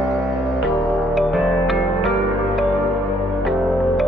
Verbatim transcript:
(no speech)